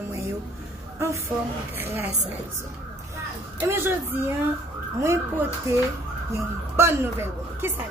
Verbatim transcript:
en forme grâce à Dieu. Et aujourd'hui, moi porter une bonne nouvelle. Qui ça?